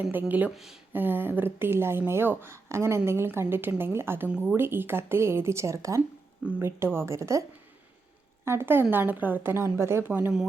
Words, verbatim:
എന്തെങ്കിലും വൃത്തിയില്ലായ്മയോ അങ്ങനെ എന്തെങ്കിലും കണ്ടിട്ടുണ്ടെങ്കിൽ അതും കൂടി ഈ കത്തിൽ എഴുതി ചേർക്കാൻ വിട്ടുപോകരുത്. അടുത്ത എന്താണ് പ്രവർത്തനം ഒൻപത് പോയിൻറ്റ് മൂന്ന്